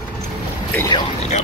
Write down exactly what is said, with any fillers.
Hey,